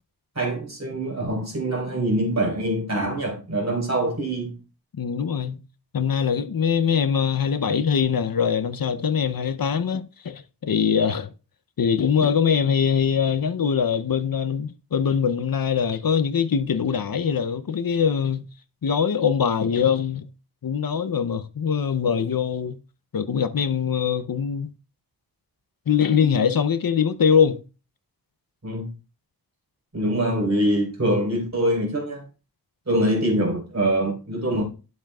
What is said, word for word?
Anh sinh học sinh năm hai nghìn lẻ bảy hai nghìn tám nhỉ, là năm sau thi. Ừ, đúng rồi. Năm nay là mấy mấy em ờ, hai không không bảy thi nè, rồi năm sau tới mấy em hai không không tám á. Thì ờ, thì cũng ờ, có mấy em hay, hay ờ, nhắn tôi là bên ờ, bên bên mình năm nay là có những cái chương trình ưu đãi, hay là có mấy cái ờ, gói ôn bài gì không, cũng nói mà mà cũng ờ, mời vô, rồi cũng gặp mấy em ờ, cũng liên, liên hệ xong cái cái đi mất tiêu luôn. Ừ. Đúng mà, bởi vì thường như tôi ngày trước nhá, tôi mới tìm hiểu, uh, như tôi một